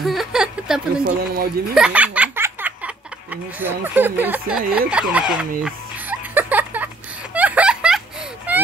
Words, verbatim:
Tá falando, falando de... mal de mim mesmo, né? Tem gente lá no começo, é eu que tô no começo.